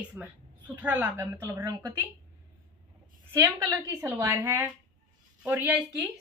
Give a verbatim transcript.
इसमें सुथरा लागा मतलब रंग कती। सेम कलर की सलवार है और यह इसकी